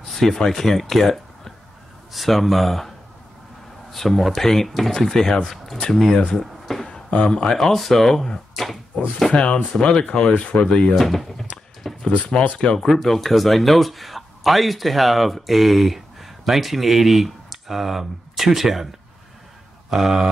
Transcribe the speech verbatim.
See if I can't get some uh, some more paint. I don't think they have Tamiya. Um, I also found some other colors for the um, for the small scale group build, because I know I used to have a nineteen eighty um, two ten. Uh,